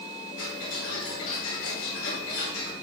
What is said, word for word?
(no speech)